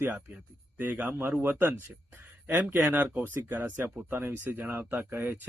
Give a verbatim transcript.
મુક્તિ આપી હતી. તે ગામ મારું વતન છે એમ કહેનાર કૌશિક ગરાસિયા પોતાના વિશે જણાવતા કહે છે